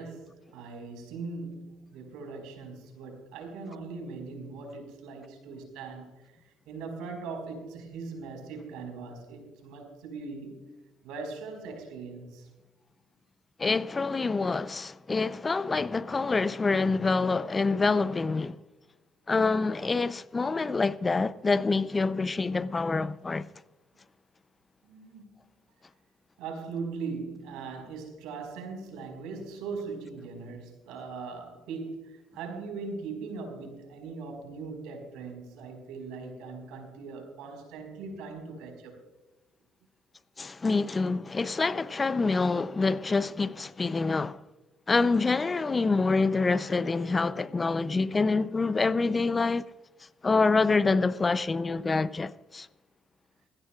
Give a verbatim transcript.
Yes, I seen reproductions, but I can only imagine what it's like to stand in the front of its his massive canvas. It must be visceral experience. It truly was. It felt like the colors were envelo- enveloping me. Um, it's moments like that that make you appreciate the power of art. Absolutely, and it transcends language, so switching genres. Uh, bit. Have you been keeping up with any of new tech trends? I feel like I'm conti- constantly trying to catch up. Me too. It's like a treadmill that just keeps speeding up. I'm generally more interested in how technology can improve everyday life uh, rather than the flashy new gadgets.